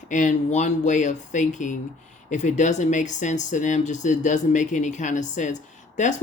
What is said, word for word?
and one way of thinking. If it doesn't make sense to them, just it doesn't make any kind of sense. That's